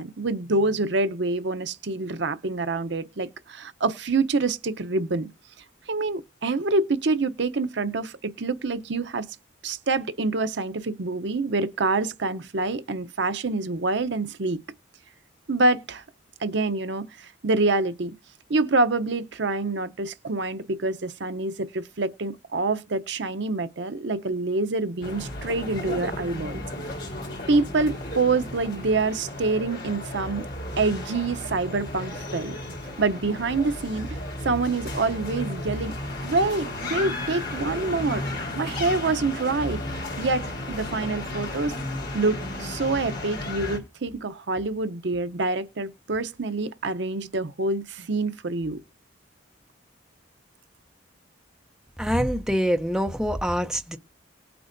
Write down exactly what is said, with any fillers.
with those red wave on a steel wrapping around it like a futuristic ribbon. I mean, every picture you take in front of it look like you have s- stepped into a scientific movie where cars can fly and fashion is wild and sleek. But again, you know, the reality. You probably trying not to squint because the sun is reflecting off that shiny metal like a laser beam straight into your eyeballs. People pose like they are staring in some edgy cyberpunk film. But behind the scene, someone is always yelling, "Wait, wait, take one more. My hair wasn't right." Yet the final photos look so epic you would think a Hollywood dear director personally arranged the whole scene for you. And their NoHo Arts